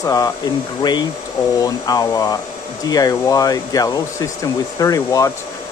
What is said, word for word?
Uh, engraved on our D I Y gallows system with thirty watt